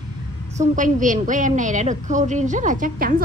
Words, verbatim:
Xung quanh viền của em này đã được khâu rin rất là chắc chắn rồi.